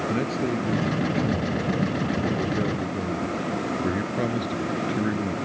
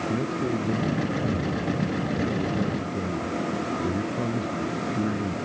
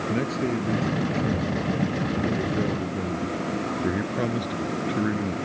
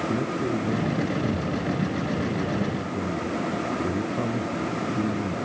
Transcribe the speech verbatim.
Next thing you need to do, where he promised to remove it.